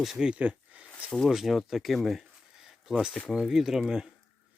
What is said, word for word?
Ось вийти з положення от такими пластиковими відрами.